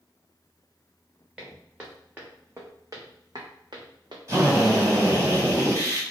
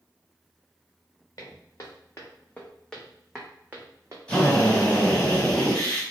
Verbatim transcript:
(no speech)